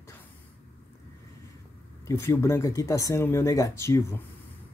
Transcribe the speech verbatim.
Que o fio branco aqui tá sendo o meu negativo.